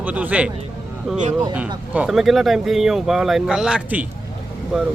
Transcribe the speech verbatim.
બધું છે. તમે કેટલા ટાઈમથી અહીંયા ઊભા લાઈનમાં? કલાકથી. બરોબર.